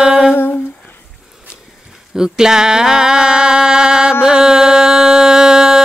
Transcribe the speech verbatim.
Uklab